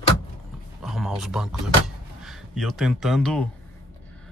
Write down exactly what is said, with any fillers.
Arrumar os bancos aqui. E eu tentando